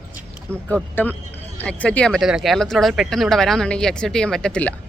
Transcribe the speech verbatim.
നമുക്ക് ഒട്ടും അക്സെപ്റ്റ് ചെയ്യാൻ പറ്റത്തില്ല. കേരളത്തിലുള്ളവർ പെട്ടെന്ന് ഇവിടെ വരാമെന്നുണ്ടെങ്കിൽ അക്സെപ്റ്റ് ചെയ്യാൻ പറ്റത്തില്ല.